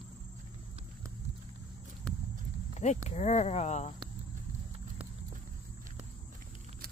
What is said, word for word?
Good girl.